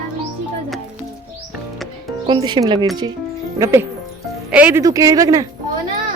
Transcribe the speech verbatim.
कोणती शिमला मिरची? गप्पे ए दी तू केळी बघ ना.